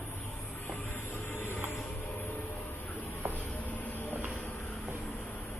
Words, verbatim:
(no speech)